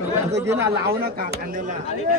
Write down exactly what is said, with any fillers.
Sige na, lao na kakanila.